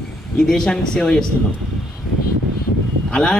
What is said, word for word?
ఈ దేశానికి సేవ చేస్తున్నాం. అలా